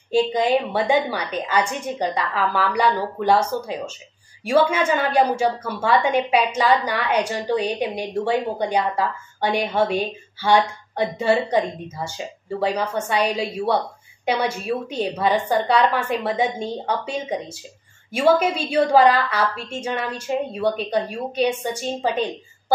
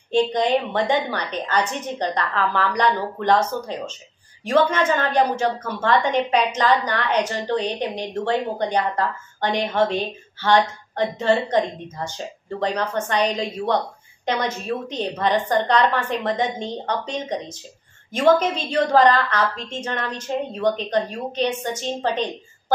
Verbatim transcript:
એકે મદદ માટે આજીજી કરતા આ મામલાનો ખુલાસો થયો છે। યુવકના જણાવ્યા મુજબ ખંભાત અને પેટલાદના એજન્ટોએ તેમને દુબઈ મોકલ્યા હતા અને હવે હાથ અદ્ધર કરી દીધા છે। દુબઈમાં ફસાયેલો યુવક તેમજ યુવતીએ ભારત સરકાર પાસે મદદની અપીલ કરી છે। યુવકે વિડીયો દ્વારા આપવીતી જણાવી છે। યુવકે કહ્યું કે સચિન પટેલ